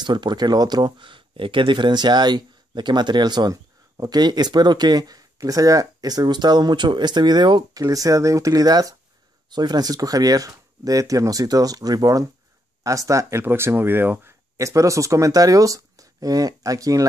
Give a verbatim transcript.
esto, el por qué lo otro, eh, qué diferencia hay, de qué material son. Ok, espero que, que les haya este, gustado mucho este video, que les sea de utilidad. Soy Francisco Javier de Tiernositos Reborn. Hasta el próximo video. Espero sus comentarios eh, aquí en la